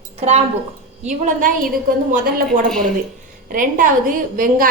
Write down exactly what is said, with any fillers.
கிராம்பு இவ்வளோ தான் இதுக்கு வந்து முதல்ல போட போகிறது. ரெண்டாவது வெங்காயம்.